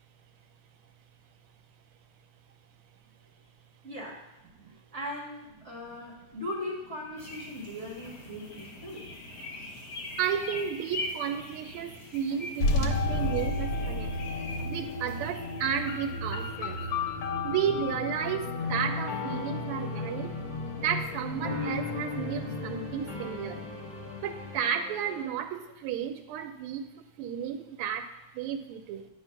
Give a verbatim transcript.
Yeah, and uh, do deep conversation really feel deeper? I think deep conversations heal because they make us connect with others and with ourselves. We realize that our feelings are valid, that someone else has lived something similar, but that we are not strange or weak for feeling that way we do.